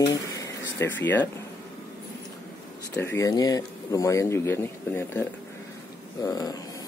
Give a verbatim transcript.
Ini stevia, stevianya lumayan juga nih ternyata. Uh,